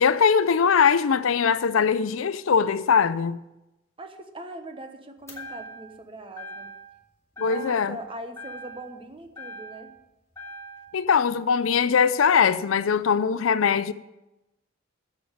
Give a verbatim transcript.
Eu tenho, tenho asma, tenho essas alergias todas, sabe? Acho que... Ah, é verdade, você tinha comentado comigo sobre a asma. Pois então, é. Aí você usa bombinha e tudo, né? Então, uso bombinha de S O S, mas eu tomo um remédio